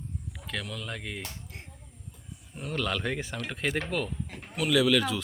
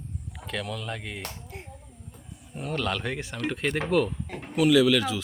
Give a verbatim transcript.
কেমন লাগে? ও লাল হয়ে গেছে, আমি একটু খেয়ে দেখবো কোন লেভেলের জুস।